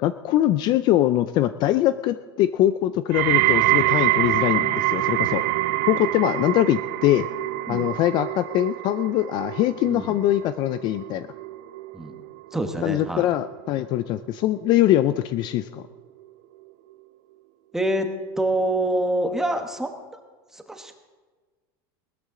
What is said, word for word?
学校の授業の、例えば大学って高校と比べるとすごい単位取りづらいんですよ、それこそ。高校ってまあ、なんとなく言って、あの、最悪赤点半分、あ、平均の半分以下取らなきゃいいみたいなうん、そうですよ感じね。だったはら単位取れちゃうんですけど、それよりはもっと厳しいですか？い。えーっと、いや、そんな難し